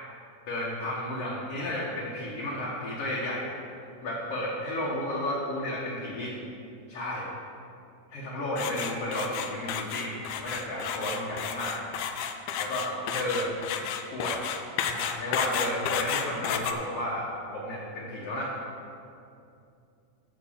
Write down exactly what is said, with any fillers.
เดินทำเมืองนี่น่าจะเป็นผีมั้งครับผีตัวใหญ่ๆแบบเปิดให้โลกรู้กันว่ากูเนี่ยแหละเป็นผีใช่ให้ทั้งโลกได้รู้ไปเลยว่าผีมันจริงไม่ใช่แบบตัวใหญ่มากแล้วก็เดินปวดไม่ว่าเดินไปให้คนรู้ว่าผมเนี่ยเป็นผีแล้วนะ